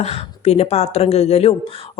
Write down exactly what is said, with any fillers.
പിന്നെ പാത്രം കഴുകലും